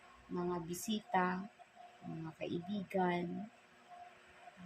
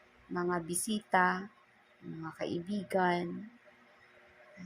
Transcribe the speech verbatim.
mga bisita, mga kaibigan.